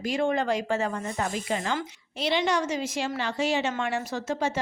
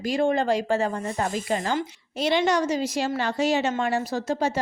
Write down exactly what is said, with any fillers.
பீரோவில் வைப்பதை வந்து தவிர்க்கணும். இரண்டாவது விஷயம், நகை அடமானம், சொத்து பத்த